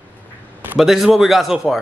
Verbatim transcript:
But this is what we got so far.